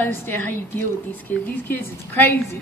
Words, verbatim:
I understand how you deal with these kids. These kids is crazy.